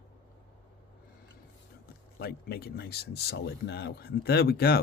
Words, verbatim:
like make it nice and solid now, and there we go.